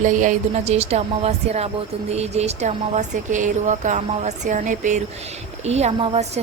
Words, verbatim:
July ఐదున జ్యేష్ఠ అమావాస్య రాబోతుంది. ఈ జ్యేష్ఠ అమావాస్యకి ఏరువాక అమావాస్య అనే పేరు. ఈ అమావాస్య